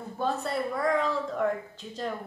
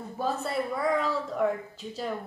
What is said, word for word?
bonsai world or tutorial